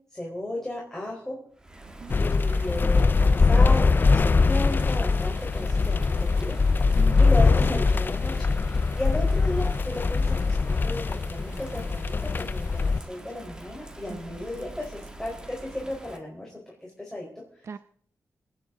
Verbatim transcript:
cebolla, ajo y le sal, pimienta, bastante cosas de ajo molido y lo dejas ahí toda la noche. Y al otro día tú lo pones a cocinar y lo pones desde tempranito, como a las seis de la mañana y al mediodía, pues es casi siempre para el almuerzo porque es pesadito. Claro.